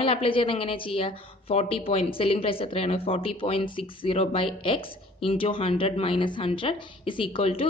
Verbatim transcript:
Apply ചെയ്ത് എങ്ങനെയാണ് ചെയ്യുക? ഫോർട്ടി പോയിന്റ് സെല്ലിംഗ് പ്രൈസ് എത്രയാണ്? Forty point six zero by X into hundred minus hundred is equal to